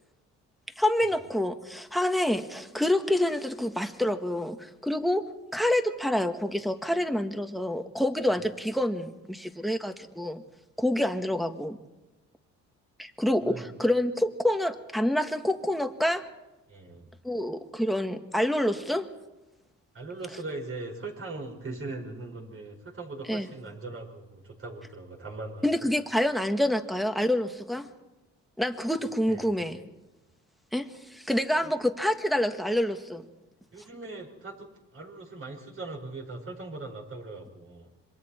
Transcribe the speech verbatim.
현미 넣고 하네. 그렇게 해서 했는데도 그거 맛있더라고요. 그리고 카레도 팔아요. 거기서 카레를 만들어서 거기도 완전 비건 음식으로 해 가지고 고기 안 들어가고. 그리고 오 음. 그런 코코넛 단맛은 코코넛과 음. 또 그런 알룰로스? 알룰로스가 이제 설탕 대신에 넣는 건데 설탕보다 예. 훨씬 안전하고 좋다고 그러더라고요. 단맛 근데 나고. 그게 과연 안전할까요? 알룰로스가? 난 그것도 네. 궁금해. 예? 그 내가 한번 그 파헤쳐 달라 그랬어. 알룰로스. 요즘에 다들 알룰로스를 많이 쓰잖아. 그게 다 설탕보다 낫다 그래 갖고.